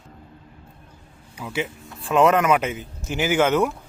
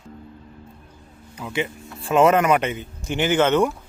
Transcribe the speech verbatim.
okay, flower అనమాట, ఇది తినేది కాదు,